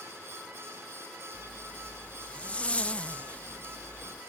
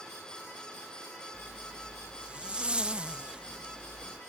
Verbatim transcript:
(no speech)